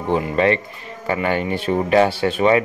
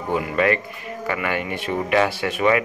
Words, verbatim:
Baik, karena ini sudah sesuai